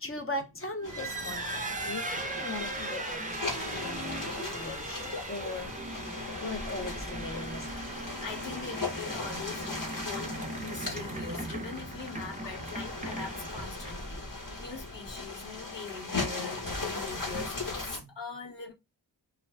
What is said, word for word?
Chuba, tell me this one time. Do you think you want to put it on or will it always remain in this? I think it will always hold distributes even if we map it, life adapts constantly. New species, new behavior, behaviors. It's a live